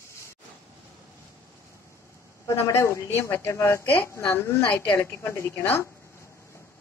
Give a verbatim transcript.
അപ്പൊ നമ്മുടെ ഉള്ളിയും വറ്റൽമുളകൊക്കെ നന്നായിട്ട് ഇളക്കിക്കൊണ്ടിരിക്കണം.